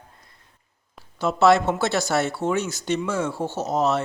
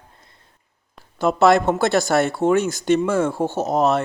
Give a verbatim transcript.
ต่อไปผมก็จะใส่ Cooling Steamer Cocoa Oil